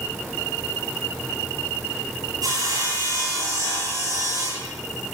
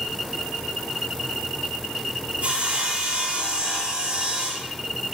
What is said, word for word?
(no speech)